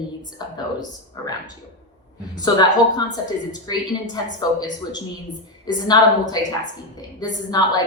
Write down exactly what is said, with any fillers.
needs of those around you. Mm-hmm. So that whole concept is it's great in intense focus, which means this is not a multitasking thing. This is not like